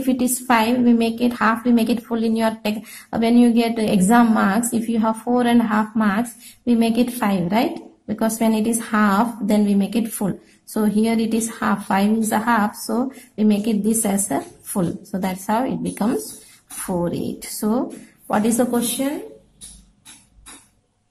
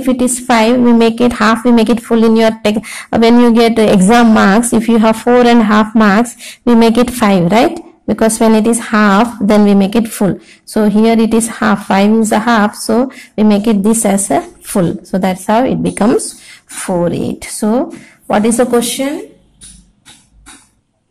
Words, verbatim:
if it is five, we make it half, we make it full in your text. When you get exam marks, if you have four and half marks, we make it five, right? Because when it is half, then we make it full. So here it is half, five is a half, so we make it this as a full. So that's how it becomes four eight. So what is the question?